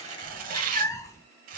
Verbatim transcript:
(no speech)